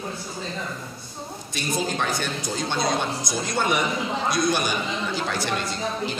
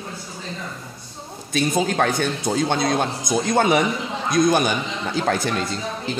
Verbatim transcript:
顶峰一百千，左一万右一万，左一万人右一万人，那一百千美金一个。